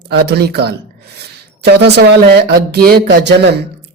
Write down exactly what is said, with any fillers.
आधुनिक काल। चौथा सवाल है अज्ञेय का जन्म